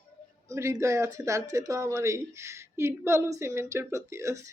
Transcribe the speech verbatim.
হৃদয় আছে তার চেয়ে তো আমার এই ইট বালু সিমেন্টের প্রতি আছে।